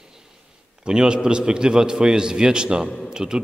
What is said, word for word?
Ponieważ perspektywa Twoja jest wieczna, to tutaj